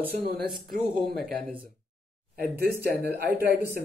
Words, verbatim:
also known as screw home mechanism. At this channel, I try to